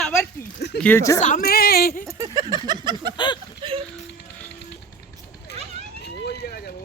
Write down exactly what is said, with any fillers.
আবার কি কি হয়েছে সামে ওই জায়গা যাব